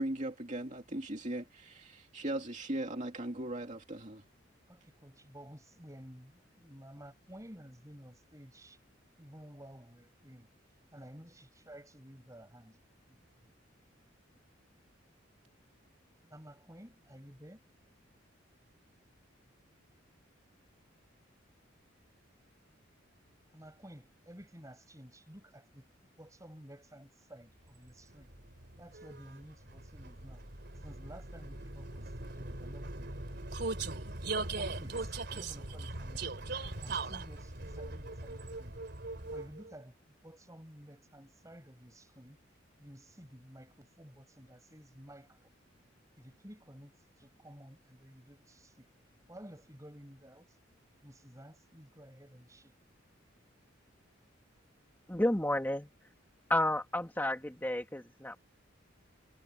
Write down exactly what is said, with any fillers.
Bring you up again. I think she's here. She has a share, and I can go right after her. Okay, coach. But when Mama Queen has been on stage, even while we were praying, and I know she tried to raise her hand. Mama Queen, are you there? Mama Queen, everything has changed. Look at the bottom left-hand side of the screen. That's where the unmute button is now. Since the last time we talked was 구중 역에 도착했습니다. 九中到了. When you look at the bottom left-hand side of the screen, you see the microphone button that says mic up. If you click on it, it will come on and then you'll be able to speak. While you're figuring it out, Missus Hans, please go ahead and share. Good morning. Uh, I'm sorry, good day, because it's not